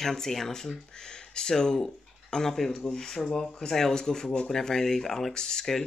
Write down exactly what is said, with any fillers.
can't see anything, so I'll not be able to go for a walk, because I always go for a walk whenever I leave Alex to school.